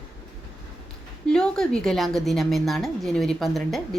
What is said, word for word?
ലോക വികലാംഗ ദിനം എന്നാണ് ജനുവരി പന്ത്രണ്ട്